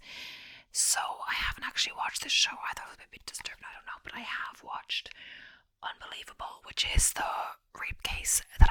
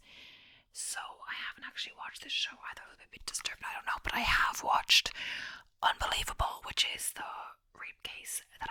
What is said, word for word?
So I haven't actually watched this show. I thought it was a bit disturbing, I don't know, but I have watched Unbelievable, which is the rape case that